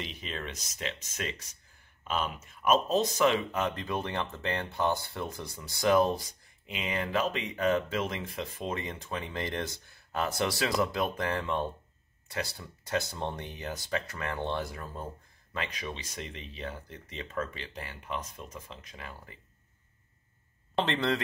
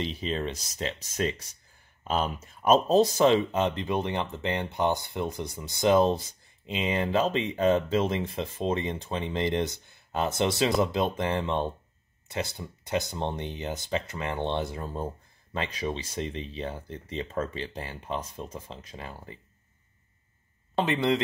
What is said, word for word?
here as step six. Um, I'll also uh, be building up the bandpass filters themselves, and I'll be uh, building for forty and twenty meters. Uh, so as soon as I've built them, I'll test them, test them on the uh, spectrum analyzer, and we'll make sure we see the, uh, the, the appropriate bandpass filter functionality. I'll be moving